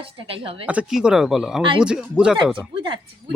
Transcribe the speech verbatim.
টাকাই হবে। আচ্ছা কি করে হবে বলো, আমাকে বুঝাতে হবে তো। বুঝাচ্ছি।